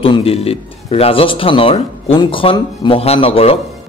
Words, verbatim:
নতুন দিল্লীত। ৰাজস্থানৰ কোনখন মহানগৰক